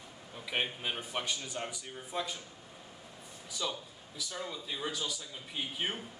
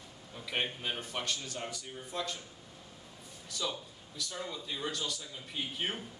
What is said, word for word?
Okay, and then reflection is obviously reflection. So we started with the original segment P Q,